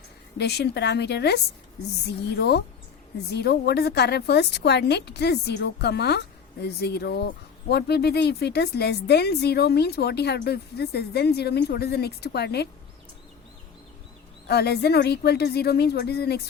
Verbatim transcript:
Decision parameter is zero, zero. What is the correct first coordinate? It is zero, comma, zero. What will be the, if it is less than zero means what you have to do? If it is less than zero means what is the next coordinate? Uh, less than or equal to zero means what is the next